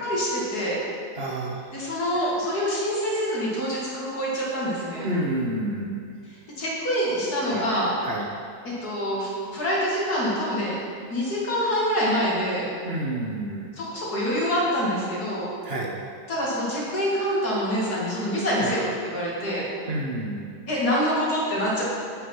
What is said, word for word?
かりしてて、で、その、それを申請せずに当日空港行っちゃったんですね。うんうんうん。で、チェックインしたのが、えっと、フフライト時間の多分ね、にじかんはんぐらい前で、うんうんうん。そこそこ余裕はあったんですけど、はい。ただそのチェックインカウンターのお姉さんに「そのビザ見せろ」って言われて、うんうんうん。「え、何のこと？」ってなっちゃ